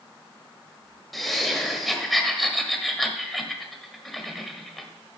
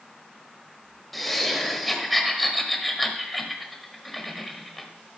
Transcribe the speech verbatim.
(no speech)